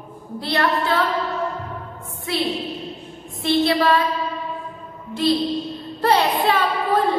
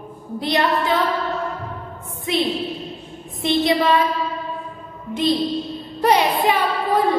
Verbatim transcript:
D after C, C के बाद D। तो ऐसे आपको